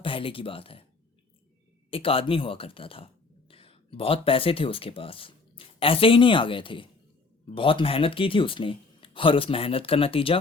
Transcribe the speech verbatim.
पहले की बात है। एक आदमी हुआ करता था, बहुत पैसे थे उसके पास, ऐसे ही नहीं आ गए थे। बहुत मेहनत की थी उसने और उस मेहनत का नतीजा